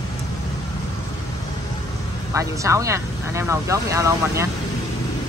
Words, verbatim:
ba triệu sáu nha. Anh em nào chốt thì alo mình nha.